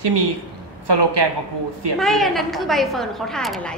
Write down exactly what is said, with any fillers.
ที่มีสโลแกนของครูเสียบไม่อันนั้นคือใบเฟิร์นเขาถ่ายหลาย